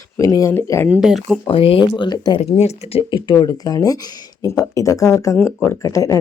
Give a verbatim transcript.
പിന്നെ ഞാൻ രണ്ടുപേർക്കും ഒരേപോലെ തിരഞ്ഞെടുത്തിട്ട് ഇട്ട് കൊടുക്കുകയാണ്. ഇപ്പം ഇതൊക്കെ അവർക്ക് അങ്ങ് കൊടുക്കട്ടെ.